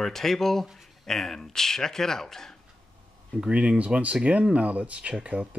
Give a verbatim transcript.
our table and check it out. Greetings once again. Now let's check out the